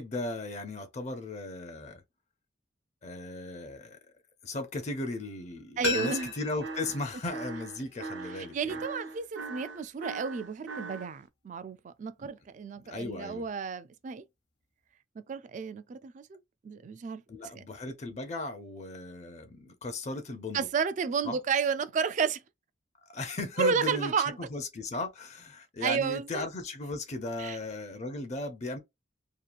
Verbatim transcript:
ده يعني يعتبر آآ subcategory ل أيوه. لناس كتير أوي بتسمع مزيكا خلّي بالِك يعني يعني. طبعًا في سيمفونيات مشهورة أوي، بحيرة البجع معروفة، نقّار الخ نق اللي أيوه، هو أيوه. اسمها إيه؟ نقّار آآ نقّارة الخشب؟ م مش عارفة بس لأ، ك بحيرة البجع وكسّارة البندق، كسّارة صح؟ البندق أيوه، نقّار خشب أيوه كلّه دخل في دول بعض. لتشايكوفسكي صح؟ أيوه يعني أنتِ بالضبط. عارفة تشايكوفسكي ده الراجل ده بيعمل